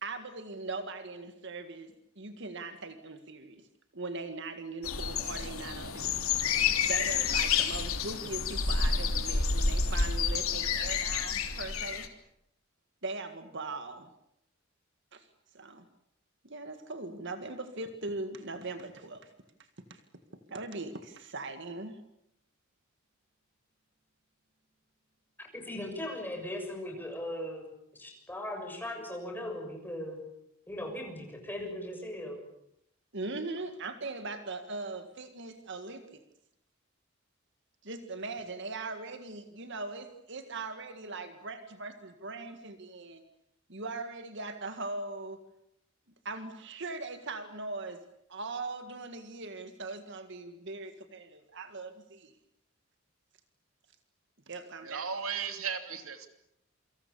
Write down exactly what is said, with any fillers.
I believe nobody in the service, you cannot take them serious when they not in uniform or they not on duty. They are like the most goofiest people I ever met. When they finally let their hair down, per se, they have a ball. So, yeah, that's cool. November fifth through November twelfth. That would be exciting. I can see them killing that dancing with the uh, stars and stripes or whatever, because, you know, people be competitive as hell. Mm-hmm. I'm thinking about the uh, fitness Olympics. Just imagine, they already, you know, it's, it's already like branch versus branch, and then you already got the whole, I'm sure they talk noise all during the year, so it's going to be very competitive. I love to see it. Yep, I'm it always happens that